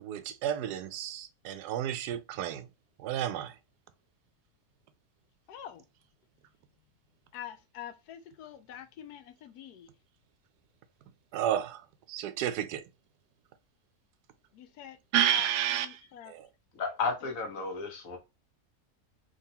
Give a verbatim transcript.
which evidence an ownership claim. What am I? Oh, a, a physical document. It's a deed. Oh, certificate. You said. I think I know this one.